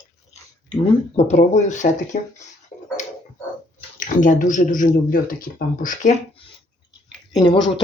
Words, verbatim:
Попробую все-таки. Я дуже-дуже люблю такі пампушки. І не можу